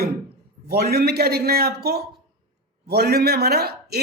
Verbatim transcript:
volume में क्या देखना है आपको, वॉल्यूम में हमारा